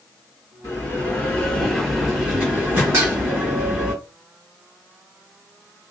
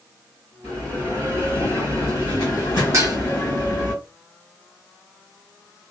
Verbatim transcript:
(no speech)